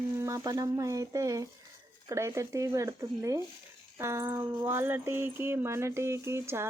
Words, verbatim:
మా పనమ్మాయి అయితే ఇక్కడైతే టీ పెడుతుంది. వాళ్ళ టీకి మన టీకి చాలా